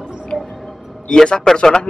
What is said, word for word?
Y esas personas